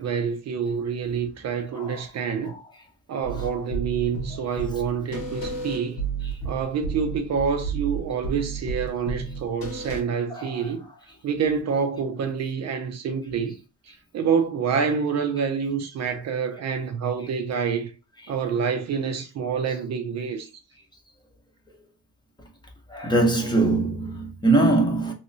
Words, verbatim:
very few really try to understand uh, what they mean. So I wanted to speak uh, with you because you always share honest thoughts, and I feel we can talk openly and simply about why moral values matter and how they guide our life in a small and big ways. That's true. You know,